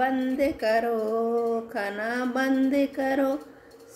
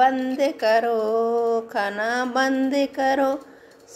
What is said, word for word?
बंद करो, खाना बंद करो।